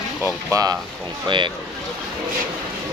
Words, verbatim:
ของป้าของแปลก